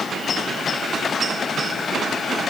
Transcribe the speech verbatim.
(no speech)